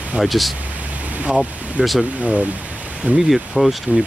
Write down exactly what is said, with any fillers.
I just, I'll, there's an um, immediate post when you